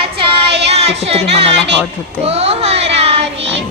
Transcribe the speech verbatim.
कुठेतरी मनाला हॉट होते.